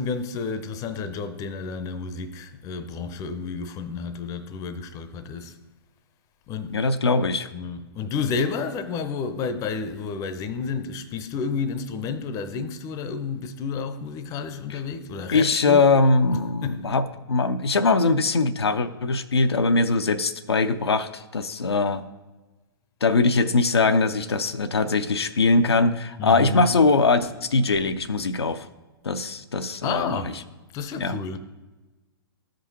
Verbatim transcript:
Ein ganz äh, interessanter Job, den er da in der Musikbranche äh, irgendwie gefunden hat oder drüber gestolpert ist. Und, ja, das glaube ich. Und du selber, sag mal, wo, bei, bei, wo wir bei Singen sind, spielst du irgendwie ein Instrument oder singst du oder irgend, bist du da auch musikalisch unterwegs? Oder ich ähm, habe mal, ich hab mal so ein bisschen Gitarre gespielt, aber mir so selbst beigebracht. Dass, äh, da würde ich jetzt nicht sagen, dass ich das äh, tatsächlich spielen kann. Mhm. Äh, ich mache so als D J lege ich Musik auf. Das, das ah, äh, mache ich. Das ist ja, ja cool.